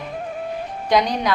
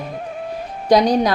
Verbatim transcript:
त्याने ना